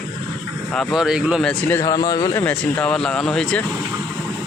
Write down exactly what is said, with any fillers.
তারপর এইগুলো মেশিনে ঝাড়ানো হবে বলে মেশিনটা আবার লাগানো হয়েছে।